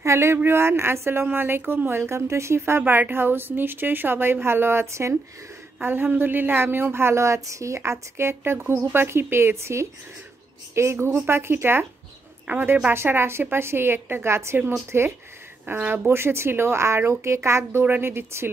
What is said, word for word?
Hello everyone, আসসালামু আলাইকুম। Welcome to Shifa bird house. নিশ্চয়ই সবাই ভালো আছেন। আলহামদুলিল্লাহ আমিও ভালো আছি। আজকে একটা ঘুঘু পাখি পেয়েছি। এই ঘুঘু পাখিটা আমাদের বাসার আশেপাশেই একটা গাছের মধ্যে বসেছিল আর ওকে কাক দৌড়ানি দিচ্ছিল।